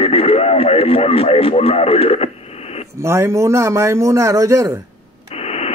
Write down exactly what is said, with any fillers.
dibilang Maimun, Maimuna, Roger. Maimuna, Maimuna, Roger.